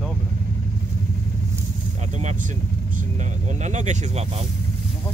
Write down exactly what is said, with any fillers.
Dobra. A to ma przy, przy na, on na nogę się złapał.